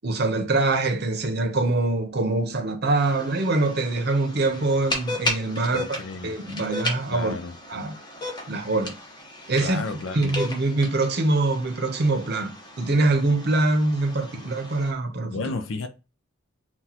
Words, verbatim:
usando el traje, te enseñan cómo, cómo usar la tabla y bueno, te dejan un tiempo en, en el mar para que vayas a, a las olas. Ese Claro, es mi, claro. mi- mi- mi próximo, mi próximo plan. ¿Tú tienes algún plan en particular para, para el futuro? Bueno, fíjate.